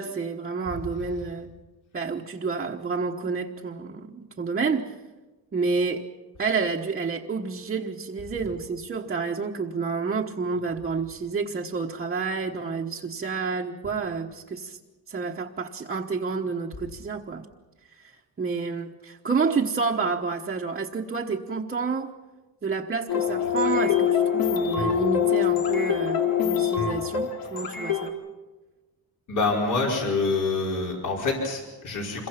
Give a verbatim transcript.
C'est vraiment un domaine euh, bah, où tu dois vraiment connaître ton, ton domaine. Mais elle, elle, a dû, elle est obligée de l'utiliser. Donc c'est sûr, tu as raison qu'au bout d'un moment, tout le monde va devoir l'utiliser, que ça soit au travail, dans la vie sociale ou quoi, euh, parce que ça va faire partie intégrante de notre quotidien, quoi. Mais euh, comment tu te sens par rapport à ça? Genre, est-ce que toi, tu es content de la place que ça prend? Est-ce que tu trouves qu'on devrait limiter un peu euh, l'utilisation? Comment tu vois ça? Bah moi je en fait je suis